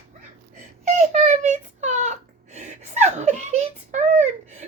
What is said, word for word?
He heard me talk. So he turned